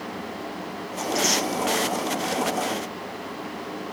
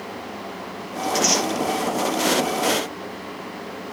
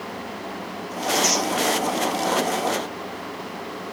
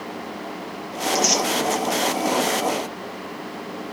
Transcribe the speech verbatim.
(no speech)